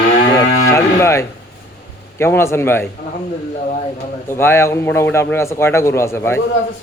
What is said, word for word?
স্বাধীন ভাই কেমন আছেন ভাই? আলহামদুলিল্লাহ ভাই ভালো আছি। তো ভাই এখন মোটামুটি আপনার কাছে কয়টা গরু আছে ভাই?